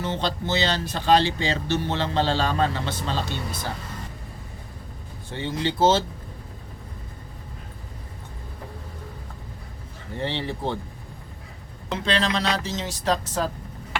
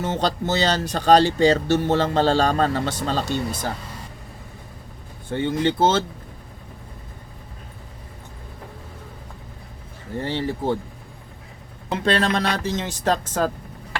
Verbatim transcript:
nukat mo yan sa caliper, dun mo lang malalaman na mas malaki yung isa. So yung likod, ayan yung likod. Compare naman natin yung stock sa